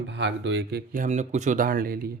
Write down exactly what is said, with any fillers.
भाग दो एक एक, कि हमने कुछ उदाहरण ले लिए।